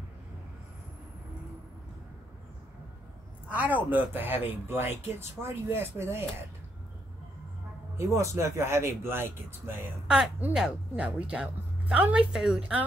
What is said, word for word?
I don't know if they have any blankets. Why do you ask me that? He wants to know if y'all have any blankets, ma'am. Uh, no, no, we don't. Only food.